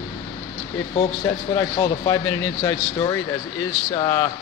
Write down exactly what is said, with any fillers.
Okay folks, that's what I call the five minute inside story. That is uh,